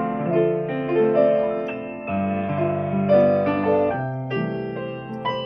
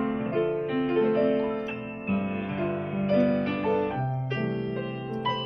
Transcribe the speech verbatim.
(no speech)